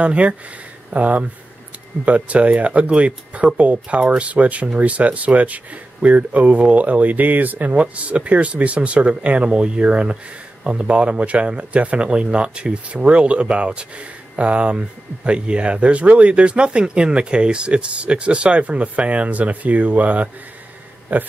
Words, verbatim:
down here. Um, but uh, yeah, ugly purple power switch and reset switch, weird oval L E Ds, and what appears to be some sort of animal urine on the bottom, which I'm definitely not too thrilled about. Um, but yeah, there's really, there's nothing in the case. It's, it's aside from the fans and a few, uh, a